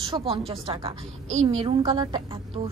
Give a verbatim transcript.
একশো পঞ্চাশ টাকা। এই মেরুন কালারটা এত